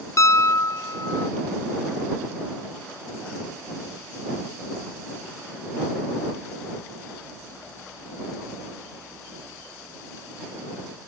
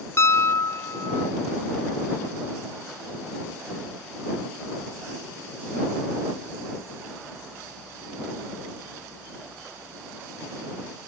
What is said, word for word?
(no speech)